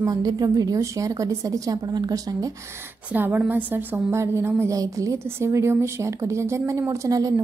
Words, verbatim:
मंदिर video share कर सारी आपण मान संगे श्रावण मास सोमवार दिन मुझे जाइली तो से वीडियो में शेयर कर मैंने मोर चैनल